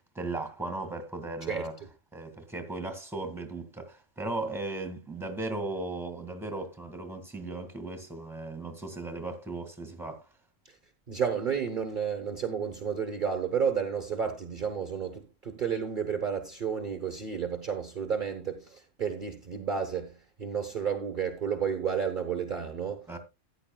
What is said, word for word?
dell'acqua, no? Per poter, certo. eh, perché poi l'assorbe tutta. Però è davvero, davvero ottimo, te lo consiglio anche questo, come- non so se dalle parti vostre si fa. Diciamo, noi non, non siamo consumatori di gallo, però dalle nostre parti, diciamo, sono tut- tutte le lunghe preparazioni così, le facciamo assolutamente. Per dirti di base, il nostro ragù, che è quello poi uguale al napoletano, Eh?